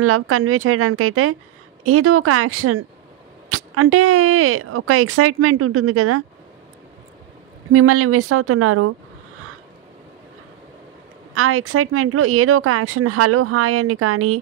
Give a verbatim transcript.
love convey చేయడానికైతే ఏదో ఒక action అంటే ఒక ఎక్సైట్మెంట్ ఉంటుంది కదా, మిమ్మల్ని మిస్ అవుతున్నారు, ఆ ఎక్సైట్మెంట్లో ఏదో ఒక యాక్షన్ హలో హాయ్ అని కానీ